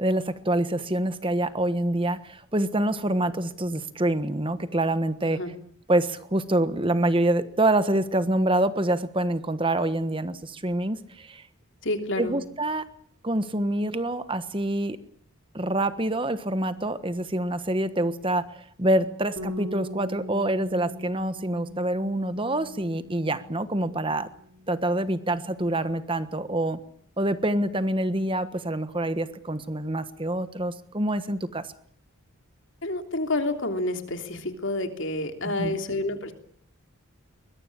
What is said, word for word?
de las actualizaciones que haya hoy en día, pues están los formatos estos de streaming, ¿no? Que claramente, uh-huh. pues justo la mayoría de todas las series que has nombrado, pues ya se pueden encontrar hoy en día en los streamings. Sí, claro. ¿Te gusta consumirlo así rápido, el formato? Es decir, una serie, ¿te gusta ver tres capítulos, cuatro? ¿O eres de las que no, sí me gusta ver uno, dos y, y ya, ¿no? Como para tratar de evitar saturarme tanto. O, o depende también el día, pues a lo mejor hay días que consumes más que otros. ¿Cómo es en tu caso? Pero no tengo algo como en específico de que, ay, Ujú. soy una persona